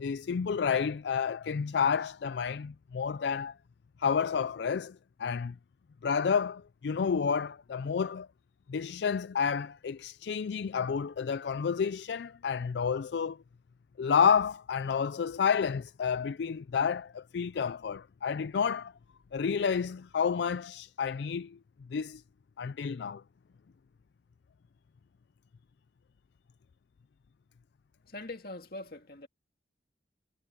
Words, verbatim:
A simple ride uh, can charge the mind more than hours of rest. And brother, you know what? The more decisions I am exchanging about the conversation and also laugh and also silence uh, between that uh, feel comfort. I did not realize how much I need this until now. Sunday sounds perfect, and